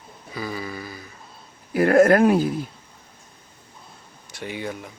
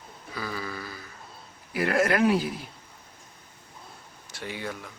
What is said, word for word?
ਹੂੰ ਇਹ ਰਹਿਣੀ ਚਾਹੀਦੀ। ਸਹੀ ਗੱਲ ਆ।